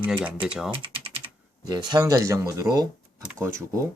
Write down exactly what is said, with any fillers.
입력이 안 되죠. 이제 사용자 지정 모드로 바꿔주고